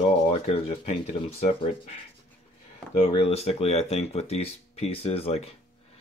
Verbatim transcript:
all. I could have just painted them separate. Though realistically, I think with these pieces, like